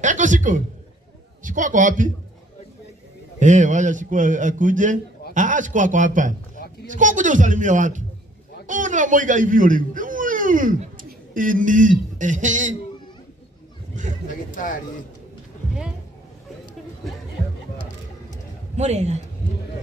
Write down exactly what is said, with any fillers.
Eko Shiko. Shiko ako wapi? Eh, wacha Shiko akuje. Ah, Shiko ako hapa. Shiko akuje usalimia watu. Ona moiga hivi ule. Ini. Eh. Daktari. Morena.